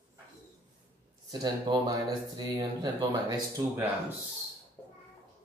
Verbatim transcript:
So ten power minus three and ten power minus two grams.